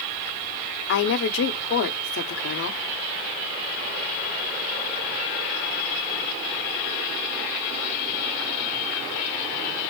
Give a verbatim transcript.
I never drink port, said the colonel.